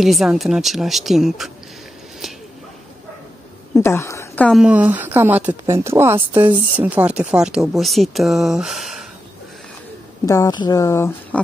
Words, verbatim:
utilizant în același timp. Da, cam, cam atât pentru astăzi. Sunt foarte, foarte obosită, dar